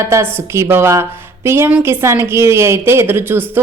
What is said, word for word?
Sukhibhava. PM కిసాన్కి అయితే ఎదురు చూస్తూ